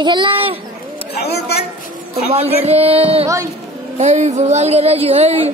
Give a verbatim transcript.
खेलना है फुटबॉल खेल रहे हैं फुटबॉल खेल रहे जी।